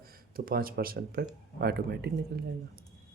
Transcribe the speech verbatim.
तो पाँच परसेंट पर ऑटोमेटिक निकल जाएगा।